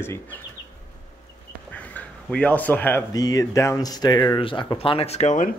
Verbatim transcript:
We also have the downstairs aquaponics going.